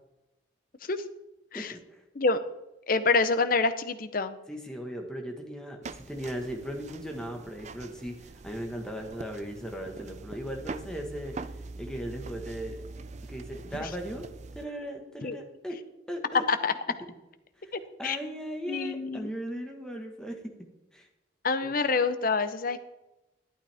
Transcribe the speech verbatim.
Yo, eh, pero eso cuando eras chiquitito. Sí, sí, obvio, pero yo tenía, sí tenía ese, pero ni funcionaba por ahí, pero sí, a mí me encantaba eso de abrir y cerrar el teléfono. Igual no sé, ese, el que es de juguete, que dice, W, tarara, tarara, Sí. eh, eh, eh. Ay, ay, ay, I'm Sí. your little butterfly. A mí me re gustaba eso, ¿sabes?